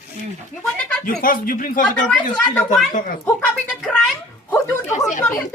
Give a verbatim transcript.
Mm. You want the culprit? You first, you bring first the culprit and steal the talk. Who committed crime? Who do who told him?